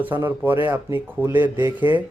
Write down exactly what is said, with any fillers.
পৌঁছানোর পরে আপনি খুলে দেখে